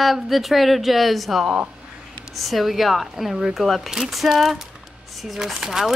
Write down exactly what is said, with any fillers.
Have the Trader Joe's haul. So we got an arugula pizza, Caesar salad.